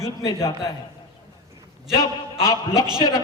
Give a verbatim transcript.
युद्ध में जाता है, जब आप लक्ष्य